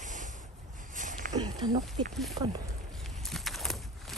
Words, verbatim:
แต่นกปิดนี่ก่อน